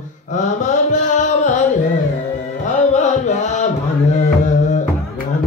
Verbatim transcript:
Aman, aman, aman, aman, aman.